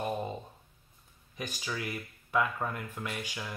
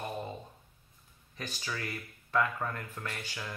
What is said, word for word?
all history, background information,